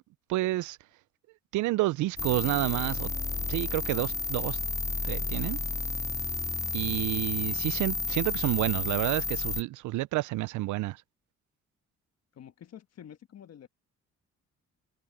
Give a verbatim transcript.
Pues tienen dos discos nada más. O, sí, creo que dos, dos tre- tienen. Y sí sien- siento que son buenos. La verdad es que sus, sus letras se me hacen buenas. Como que eso se me hace como de la